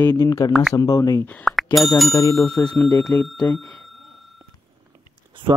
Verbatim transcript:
ही दिन करना संभव नहीं। क्या जानकारी दोस्तों इसमें देख लेते हैं।